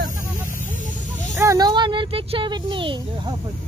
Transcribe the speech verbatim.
No, no one will picture with me.